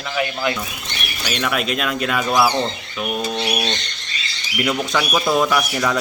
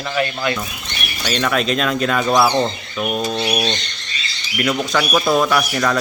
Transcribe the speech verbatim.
Inakay mga yun. May inakay. Ganyan ang ginagawa ko. So, binubuksan ko to, tapos nilalagay